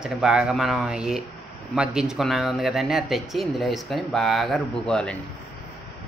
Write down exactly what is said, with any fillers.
పచ్చడి బాగా మనం మగ్గించుకున్నది ఉంది కదండి, అది తెచ్చి ఇందులో వేసుకొని బాగా రుబ్బుకోవాలండి.